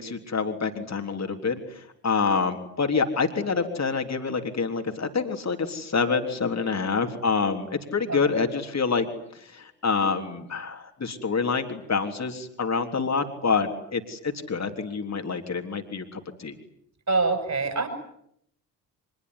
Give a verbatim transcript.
you travel back in time a little bit. Um, but yeah, I think out of ten, I give it like again, like a, I think it's like a seven, seven and a half. Um, it's pretty good. I just feel like um the storyline bounces around a lot, but it's it's good. I think you might like it. It might be your cup of tea.